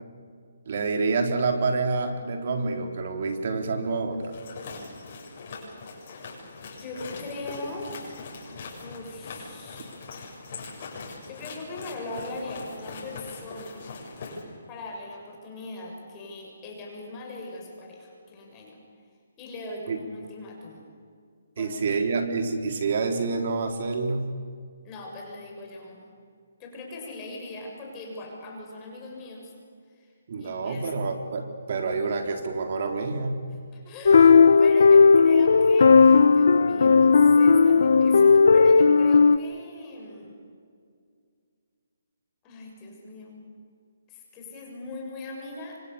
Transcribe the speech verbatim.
¿Le dirías a la pareja de tu amigo que lo viste besando a otra? Yo creo... Yo creo que primero lo hablaría con la persona para darle la oportunidad que ella misma le diga a su pareja que la engañó. Y le doy como un Y, ultimátum. y si Porque, ella, y, si y si ella decide no hacerlo, no, pues le digo yo. Yo creo que sí le iría porque igual ambos son amigos míos. Y no, pues, pero, pero hay una que es tu mejor amiga. pero yo creo que, ay, Dios mío, no sé, está difícil. Pero yo creo que, ay, Dios mío, es que si es muy, muy amiga,